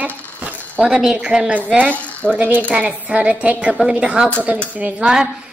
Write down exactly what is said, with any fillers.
O da bir kırmızı. Burada bir tane sarı tek kapılı bir de halk otobüsümüz var.